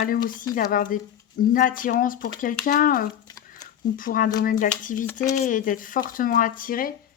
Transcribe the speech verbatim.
Allez aussi d'avoir des, une attirance pour quelqu'un euh, ou pour un domaine d'activité et d'être fortement attiré.